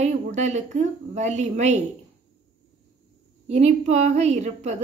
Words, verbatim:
உடலுக்கு வலிமை. இனிப்பாக இருப்பது